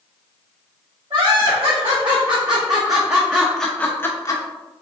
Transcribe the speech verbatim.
(no speech)